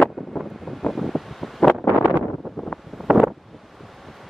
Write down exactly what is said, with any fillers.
(no speech)